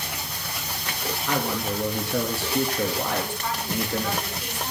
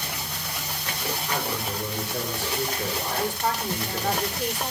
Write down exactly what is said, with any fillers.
I wonder when we tell this future why. Are you talking about the case